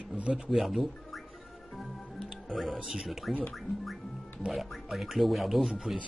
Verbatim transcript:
vote weirdo. Euh, si je le trouve. Voilà, avec le weirdo, vous pouvez